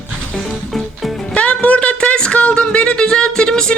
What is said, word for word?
Ben burada ters kaldım. Beni düzeltir misin?